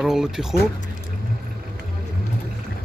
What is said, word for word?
رولتي خوب